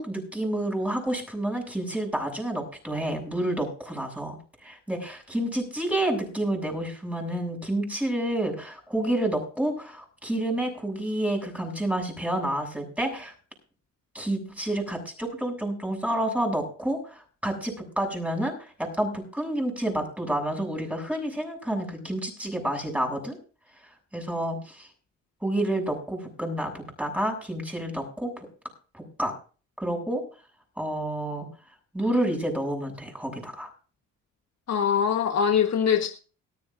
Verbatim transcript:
느낌으로 하고 싶으면 김치를 나중에 넣기도 해. 물 넣고 나서. 근데 김치찌개의 느낌을 내고 싶으면은 김치를 고기를 넣고 기름에 고기의 그 감칠맛이 배어 나왔을 때 김치를 같이 쫑쫑쫑쫑 썰어서 넣고 같이 볶아주면은 약간 볶은 김치의 맛도 나면서 우리가 흔히 생각하는 그 김치찌개 맛이 나거든? 그래서 고기를 넣고 볶은다, 볶다가 김치를 넣고 볶아. 볶아. 그러고 어 물을 이제 넣으면 돼, 거기다가. 아, 아니, 근데